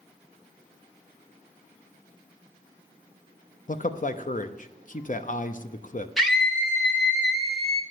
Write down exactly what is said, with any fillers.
Pluck up thy courage, keep thy eyes to the cliff.